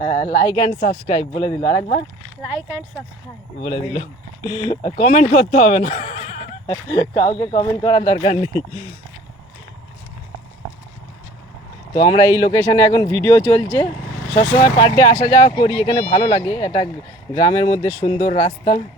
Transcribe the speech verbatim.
Like and subscribe বলে দিল, আর একবার লাইক অ্যান্ড সাবস্ক্রাইব বলে দিল। কমেন্ট করতে হবে না, কাউকে কমেন্ট করার দরকার নেই। তো আমরা এই লোকেশানে এখন ভিডিও চলছে, সবসময় পার ডে আসা যাওয়া করি, এখানে ভালো লাগে, একটা গ্রামের মধ্যে সুন্দর রাস্তা।